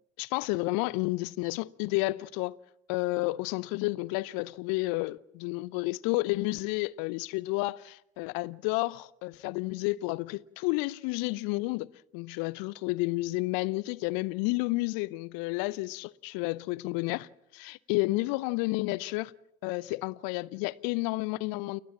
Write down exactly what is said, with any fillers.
Je pense que c'est vraiment une destination idéale pour toi, heu, au centre-ville. Donc là, tu vas trouver, heu, de nombreux restos. Les musées, heu, les Suédois, heu, adorent, heu, faire des musées pour à peu près tous les sujets du monde. Donc tu vas toujours trouver des musées magnifiques. Il y a même l'île aux musées, donc heu, là, c'est sûr que tu vas trouver ton bonheur et niveau randonnée nature, heu, c'est incroyable. Il y a énormément, énormément de